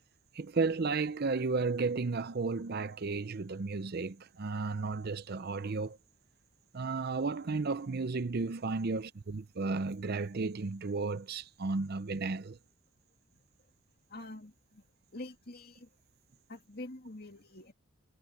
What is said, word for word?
It felt like uh, you were getting a whole package with the music, uh, not just the audio. Uh, what kind of music do you find yourself uh, gravitating towards on uh, vinyl? Um, Lately, I've been really